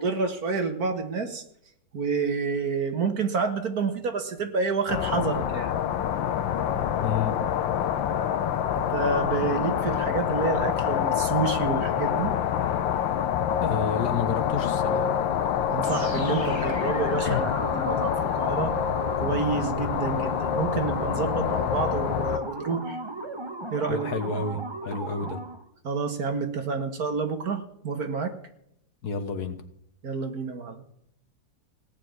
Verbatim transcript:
مضره شويه لبعض الناس، وممكن ساعات بتبقى مفيده بس تبقى ايه واخد حذرك يعني. انت ليك في الحاجات اللي هي الاكل السوشي والحاجات دي؟ آه لا ما جربتوش الصراحه. انصحك ان انت تجربه يا باشا. المطعم في القاهره كويس جدا جدا، ممكن نبقى نظبط مع بعض ونروح. ايه رايك؟ حلو قوي حلو قوي ده. خلاص يا عم اتفقنا، ان شاء الله بكره موافق معاك. يلا بينا. يلا بينا يا معلم.